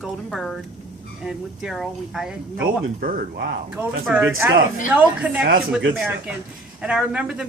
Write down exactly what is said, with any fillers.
Golden Bird. And with Daryl, we I had no Golden Bird, wow. Golden That's Bird. Some good stuff. I had no connection with American. Stuff. And I remember them